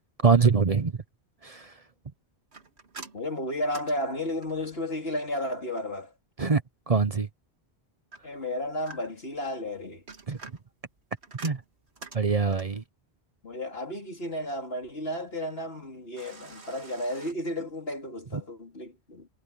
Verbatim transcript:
कौन सी मूवी? मुझे मूवी का नाम तो याद नहीं है, लेकिन मुझे उसकी बस एक ही लाइन याद आती है बार बार। कौन सी? ए, मेरा नाम बंसी लाल है रे। बढ़िया भाई। मुझे अभी किसी ने कहा मणिलाल तेरा नाम ये परम जाना है, इसी टाइप का कुछ था तो